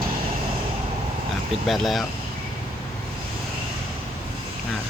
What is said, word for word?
ปิดแบตแล้ว